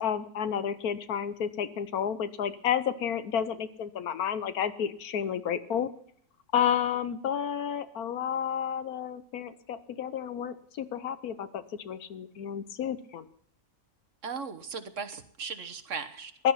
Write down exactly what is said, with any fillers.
of another kid trying to take control, which, like, as a parent, doesn't make sense in my mind. Like, I'd be extremely grateful. Um, but a lot of parents got together and weren't super happy about that situation and sued him. Oh, so the bus should have just crashed.